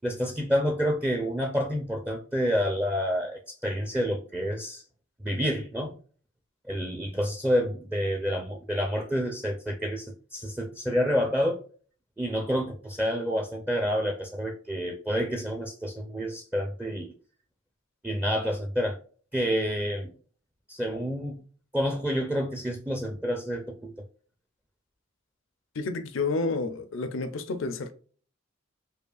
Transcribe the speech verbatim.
le estás quitando, creo que una parte importante a la experiencia de lo que es vivir, ¿no? El, el proceso de, de, de, la, de la muerte se, se, se, se, sería arrebatado y no creo que pues, sea algo bastante agradable, a pesar de que puede que sea una situación muy desesperante y, y nada placentera. Que según conozco, yo creo que sí es placentera hasta cierto punto. Fíjate que yo lo que me he puesto a pensar